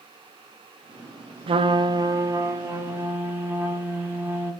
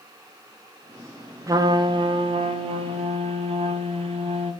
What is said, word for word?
Uh...